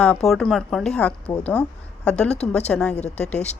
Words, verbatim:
Powder ಮಾಡ್ಕೊಂಡು ಹಾಕ್ಬೋದು. ಅದರಲ್ಲೂ ತುಂಬ ಚೆನ್ನಾಗಿರುತ್ತೆ ಟೇಸ್ಟ್.